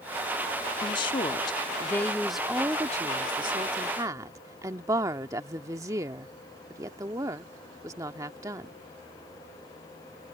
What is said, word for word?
In short, they used all the jewels the Sultan had and borrowed of the vizier, but yet the work was not half done.